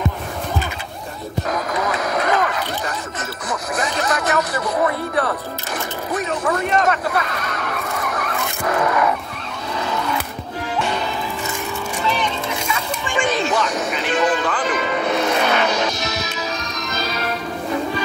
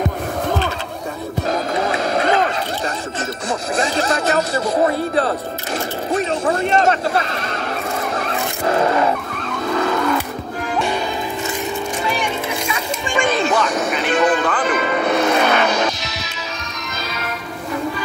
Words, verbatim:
Come on, I gotta get back out there before he does. Guido, hurry up! Back to back! Man, he just got the lead! What? And he hold on to it.